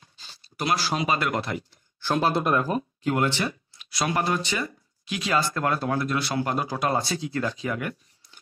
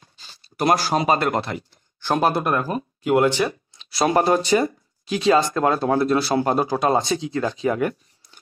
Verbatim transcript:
তোমার সম্পাদের কথাই। সম্পাদটা দেখো কি বলেছে। সম্পাদ হচ্ছে কি কি আসতে পারে তোমাদের জন্য। সম্পাদ টোটাল আছে কি কি দেখি আগে।